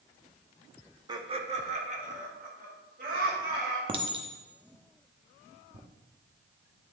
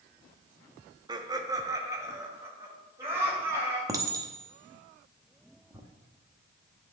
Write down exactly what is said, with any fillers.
(no speech)